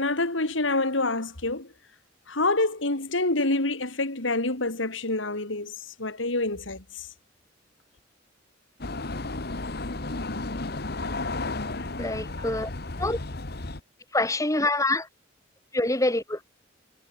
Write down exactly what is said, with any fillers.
Another question I want to ask you: how does instant delivery affect value perception nowadays? What are your insights? Like, uh, so the question you have asked is really very good.